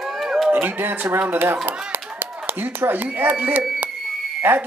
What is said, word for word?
And you dance around to that one. You try, you ad-lib. Ad